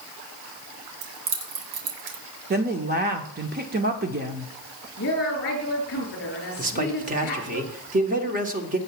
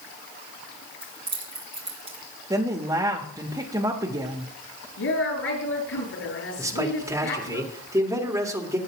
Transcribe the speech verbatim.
Then they laughed and picked him up again. You're a regular comforter. Despite the catastrophe, the inventor wrestled Git